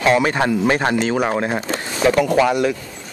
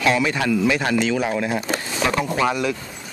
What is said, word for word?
พอไม่ทันไม่ทันนิ้วเรานะฮะเราต้องคว้านลึก